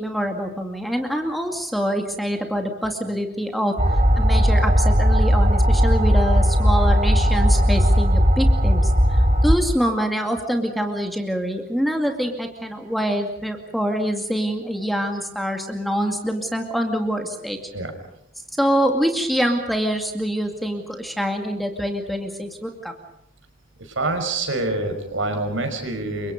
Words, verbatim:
memorable for me. And I'm also excited about the possibility of a major upset early on, especially with a smaller nations facing a big teams. Those moments often become legendary. Another thing I cannot wait for is seeing young stars announce themselves on the world stage. Yeah. So, which young players do you think could shine in the twenty twenty-six World Cup? If I said Lionel Messi